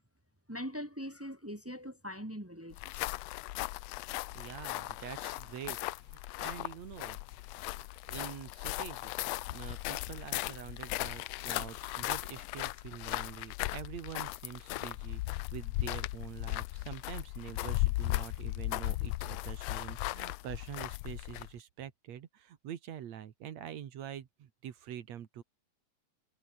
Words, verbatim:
Mental peace is easier to find in villages. Yeah, that's great. And you know, in cities, uh, people are surrounded by crowds but still feel lonely. Everyone seems busy with their own life. Sometimes neighbors do not even know each other's names. Personal space is respected, which I like, and I enjoy the freedom to